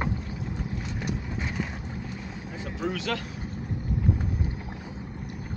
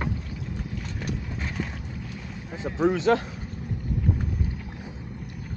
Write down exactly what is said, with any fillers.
There's a bruiser.